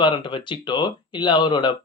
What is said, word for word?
restaurant வச்சுக்கிட்டோ, இல்ல அவரோட